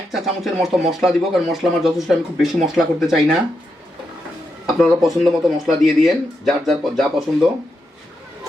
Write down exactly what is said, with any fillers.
এক চা চামচের মতো মশলা দিব, কারণ মশলা আমার যথেষ্ট, আমি খুব বেশি মশলা করতে চাই না। আপনারা পছন্দ মতো মশলা দিয়ে দিয়েন, যার যার যা পছন্দ।